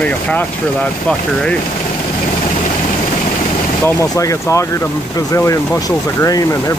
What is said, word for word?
Make a patch for that fucker, eh? It's almost like it's augured a bazillion bushels of grain and everything.